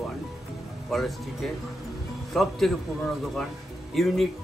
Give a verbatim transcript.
college স্ট্রিটে সব থেকে পুরনো দোকান ইউনিক